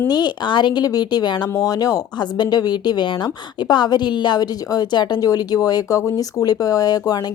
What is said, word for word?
നീ ആരെങ്കിലും വീട്ടിൽ വേണം, മോനോ ഹസ്ബൻഡോ വീട്ടിൽ വേണം. ഇപ്പോൾ അവരില്ല, അവർ ചേട്ടൻ ജോലിക്ക് പോയേക്കോ, കുഞ്ഞ് സ്കൂളിൽ പോയേക്കോ ആണെങ്കിൽ